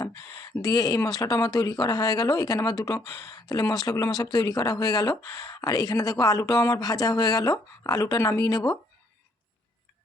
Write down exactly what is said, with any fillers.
দিয়ে এই মশলাটা আমার তৈরি করা হয়ে গেল। এখানে আমার দুটো তাহলে মশলাগুলো আমার সব তৈরি করা হয়ে গেল। আর এখানে দেখো আলুটাও আমার ভাজা হয়ে গেল, আলুটা নামিয়ে নেব।